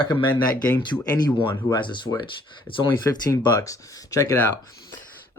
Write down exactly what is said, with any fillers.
recommend that game to anyone who has a Switch. It's only fifteen bucks. Check it out.